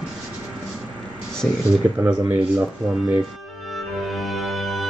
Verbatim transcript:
Szép. Egyébként ez a négy lap van még.